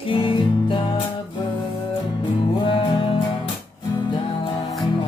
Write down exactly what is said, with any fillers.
Kita berdua